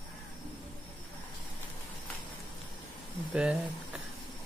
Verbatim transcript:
back